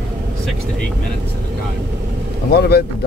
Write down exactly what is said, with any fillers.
six to eight minutes at a time. A lot about the